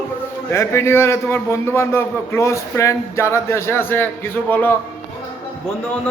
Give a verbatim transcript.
Happy new ইয়ারে তোমার বন্ধু বান্ধব ক্লোজ ফ্রেন্ড যারা দেশে আছে কিছু বলো। বন্ধু বান্ধব